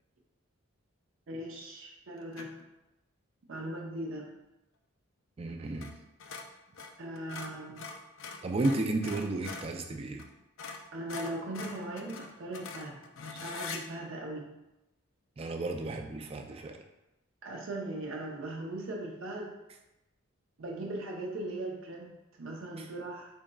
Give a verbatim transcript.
ماشي، حلو ده، معلومة جديدة. م-م. آم، طب وانت انت برضو ايه كنت عايز تبقي ايه؟ أنا لو كنت حيوان أختار الفهد عشان أنا بحب الفهد قوي. انا برضو بحب الفهد فعلا. أصلا يعني أنا مهووسة بالفهد. بجيب الحاجات اللي هي البرنت، مثلا طرح